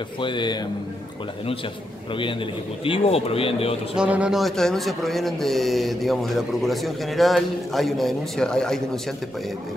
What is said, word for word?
¿Fue de, o las denuncias provienen del Ejecutivo o provienen de otros? No, no, no, no, estas denuncias provienen de, digamos, de la Procuración General. Hay una denuncia, hay, hay denunciantes